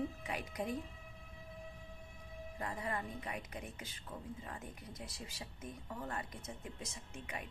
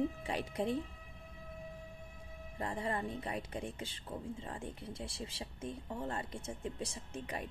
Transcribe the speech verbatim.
guide करे, Radha Rani guide करे, कृष्ण गोविंद, राधे कृष्ण, जय शिव शक्ति, ऑल आर्केचर दिव्य शक्ति गाइड